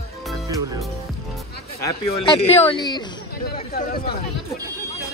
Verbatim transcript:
Happy Holy. Happy Holy.